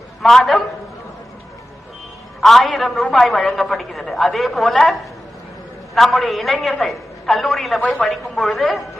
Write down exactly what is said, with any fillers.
மாதம் ஆயிரம் ரூபாய் வழங்கப்படுகிறது. அதே போல நம்முடைய இளைஞர்கள் கல்லூரியில போய் படிக்கும் பொழுது